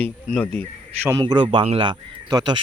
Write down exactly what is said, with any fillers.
নদী সমগ্র বাংলা তথা